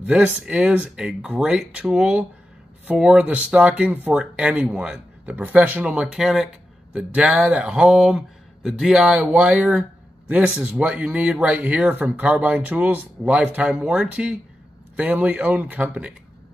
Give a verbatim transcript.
This is a great tool for the stocking for anyone. The professional mechanic, the dad at home, the D I Y er. This is what you need right here from Carbine Tools. Lifetime warranty, family-owned company.